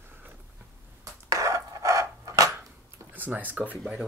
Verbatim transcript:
It's a nice coffee, by the way.